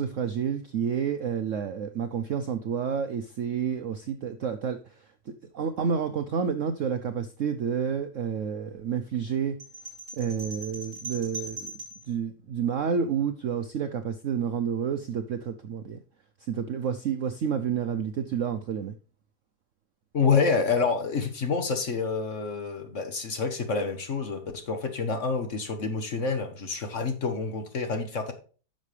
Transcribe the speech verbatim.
fragile qui est euh, la- euh, ma confiance en toi et c'est aussi, t'as- t'as- t'as- en, en me rencontrant maintenant, tu as la capacité de euh, m'infliger euh, de- du, du mal ou tu as aussi la capacité de me rendre heureux, s'il te plaît, traite-moi bien. S'il te plaît, voici, voici ma vulnérabilité, tu l'as entre les mains. Ouais, alors effectivement, ça c'est euh, bah, c'est c'est vrai que c'est pas la même chose parce qu'en fait, il y en a un où tu es sur de l'émotionnel. Je suis ravi de te rencontrer, ravi de faire ta